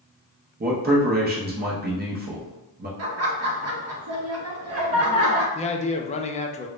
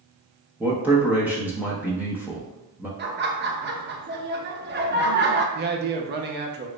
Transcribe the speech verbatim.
What preparations might be needful? Mu- The idea of running after a